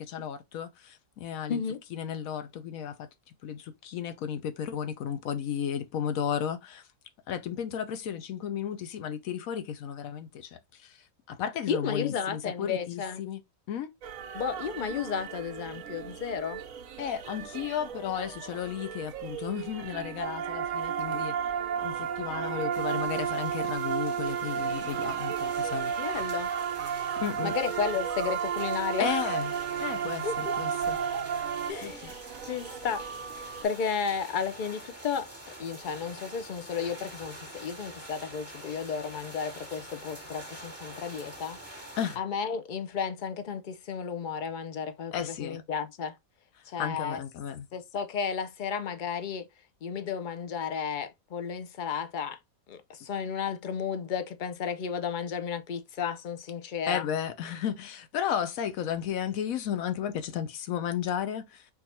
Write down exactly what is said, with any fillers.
che c'ha l'orto e ha le Mh-mh. zucchine nell'orto, quindi aveva fatto tipo le zucchine con i peperoni, con un po' di di pomodoro. Ha detto: "In pentola a pressione cinque minuti", sì, ma li tiri fuori che sono veramente cioè, a parte che Io sono mai buonissimi, usata invece. saporitissimi. Mh? Boh, io mai usata ad esempio, zero. Eh, anch'io, però adesso ce l'ho lì che appunto me l'ha regalata alla fine, quindi in settimana volevo provare magari a fare anche il ragù, quelle poi vediamo un po' cosa Bello. Mh-mh. Magari quello è il segreto culinario. Eh, eh, può essere, può essere. Sì, sì. Ci sta. Perché alla fine di tutto io cioè, non so se sono solo io perché sono fissa io sono fissata col cibo, io adoro mangiare, per questo purtroppo son sempre a dieta. A me influenza anche tantissimo l'umore mangiare Eh qualcosa che sì, mi piace. anche a me, Cioè, anche a me. se so che la sera magari io mi devo mangiare pollo e insalata, mhmm, sono in un altro mood che pensare che io vado a mangiarmi una pizza, son Eh sincera. beh, però sai cosa? Anche anche io sono anche a me piace tantissimo mangiare,